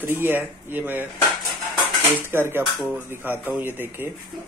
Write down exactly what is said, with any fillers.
Free है। ये मैं टेस्ट करके आपको दिखाता हूँ, ये देखिए।